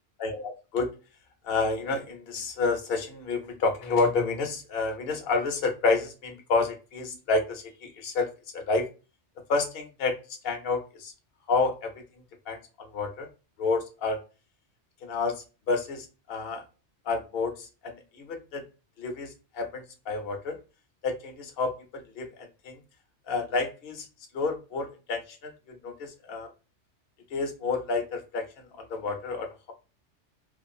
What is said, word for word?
I'm also good. Uh, you know, in this uh, session, we'll be talking about the Venus. Uh, Venus always surprises me because it feels like the city itself is alive. The first thing that stand out is how everything depends on water. Roads are canals, buses uh, are boats, and even the deliveries happens by water. That changes how people live and think. Uh, life feels slower, more intentional. You notice uh, it is more like a reflection on the water or how